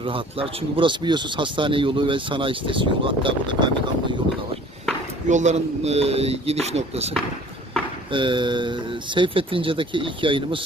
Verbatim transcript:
rahatlar. Çünkü burası biliyorsunuz hastane yolu ve sanayi sitesi yolu. Hatta burada kaymakamlığı yolu da var. Yolların e, gidiş noktası. E, Seyfettince'deki ilk yayınımız